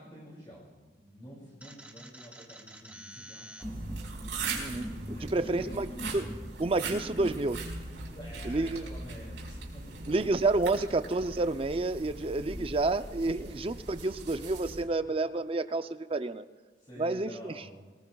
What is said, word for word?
De preferência, o Maguinço dois mil. Ligue, ligue zero onze, quatorze, zero seis, e ligue já, e junto com o Maguinço dois mil você ainda leva meia calça vivarina. Mas, enfim...